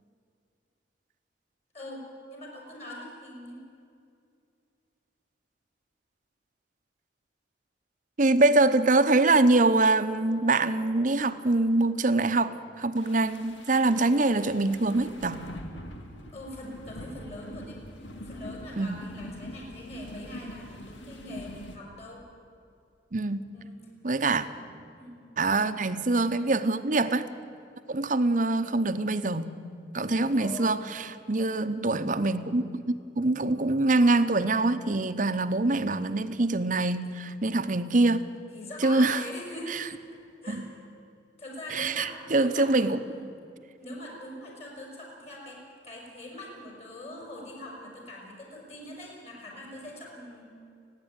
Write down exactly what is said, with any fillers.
Ừ, nhưng mà cậu cứ nói đi mình. Thì bây giờ tớ, tớ thấy là nhiều à, bạn đi học một trường đại học, học một ngành ra làm trái nghề là chuyện bình thường ấy nhỉ? Ừ, phần tớ thấy phần lớn rồi đấy. Phần lớn là Ừ. toàn đi làm trái ngành trái nghề, mấy ai làm đúng cái nghề mình học đâu. Ừ. Ừ. Với cả Ừ. à, ngày xưa cái việc hướng nghiệp ấy nó cũng không ờ, không được như bây giờ. Cậu thấy không, ngày xưa như tuổi bọn mình cũng cũng cũng cũng ngang ngang tuổi nhau ấy thì toàn là bố mẹ bảo là nên thi trường này, nên học ngành kia, Thì rõ chứ là thế. Thực ra nếu mà chứ nếu chứ mà mình cũng nếu mà đúng mà cho tớ chọn theo cái cái thế mạnh của tớ hồi đi học mà tớ cảm thấy tớ tự tin nhất đấy là khả năng tớ sẽ chọn